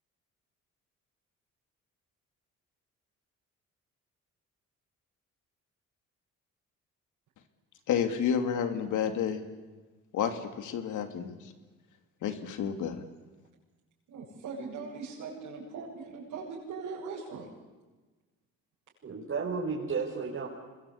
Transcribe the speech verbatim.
Hey, if you ever having a bad day, watch The Pursuit of Happiness. Make you feel better. Oh, fucking don't he slept in a park in a public restroom? That movie definitely don't